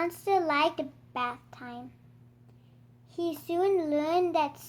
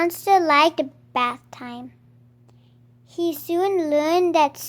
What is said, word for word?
Monster liked bath time. He soon learned that